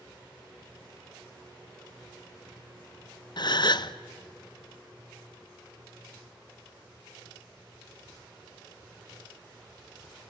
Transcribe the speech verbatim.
(no speech)